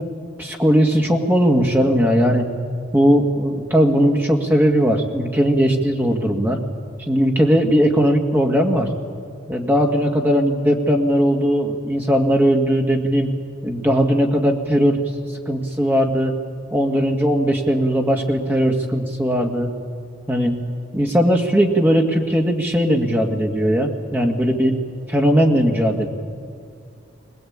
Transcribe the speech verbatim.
Psikolojisi çok bozulmuş canım ya. Yani bu tabii bunun birçok sebebi var. Ülkenin geçtiği zor durumlar. Şimdi ülkede bir ekonomik problem var. E, Daha düne kadar hani depremler oldu, insanlar öldü, ne bileyim e, daha düne kadar terör sıkıntısı vardı. Ondan önce on beş Temmuz'da başka bir terör sıkıntısı vardı. Hani insanlar sürekli böyle Türkiye'de bir şeyle mücadele ediyor ya. Yani böyle bir fenomenle mücadele.